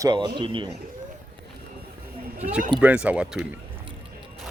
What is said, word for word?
So our Tony, Chichi Kuben's our Tony.